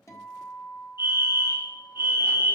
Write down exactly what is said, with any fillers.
(no speech)